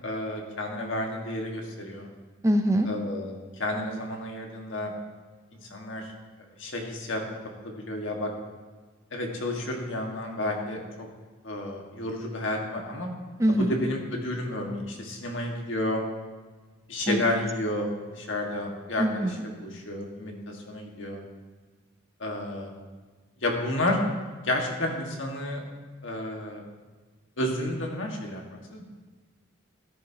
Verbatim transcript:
Eee, kendine verdiğin değeri gösteriyor. Hı hı. Eee, kendine zaman ayırdığında insanlar, eee, şey hissiyatına kapılabiliyor, "Ya, bak, evet çalışıyorum bir yandan, belki çok, ııı, yorucu bir hayatım var ama Hı bu hı. da benim ödülüm." Örneğin, işte, sinemaya gidiyor, bir şeyler Evet. yiyor dışarıda, bir Hı hı. arkadaşıyla buluşuyor, bir meditasyona gidiyor. Eee, ya, bunlar gerçekten insanı, eee, özünü döndüren şeyler. Haksız mıyım?